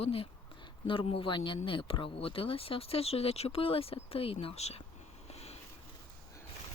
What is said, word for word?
Нормування не проводилося, все, що зачепилося, то і наше.